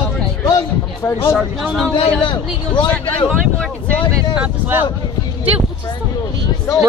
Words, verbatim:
Okay. I'm fairly oh, sorry. No, no, no, completely understand. I'm more concerned about the camp as well. Dude, would you stop, please? No.